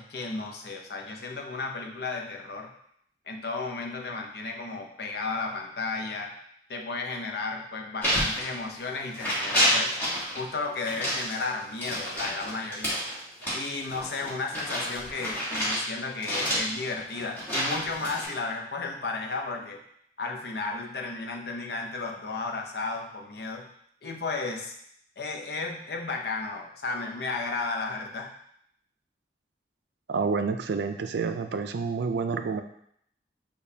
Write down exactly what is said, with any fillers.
que no sé, o sea, yo siento que una película de terror en todo momento te mantiene como pegado a la pantalla, te puede generar pues bastantes emociones y te genera pues, justo lo que debe generar, miedo, la gran mayoría. Y no sé, una sensación que, que siento que es divertida. Y mucho más si la ves pues en pareja, porque al final terminan técnicamente los dos abrazados con miedo. Y pues es, es, es bacano, o sea, me, me agrada la verdad. Ah, bueno, excelente, Sebas, me parece un muy buen argumento.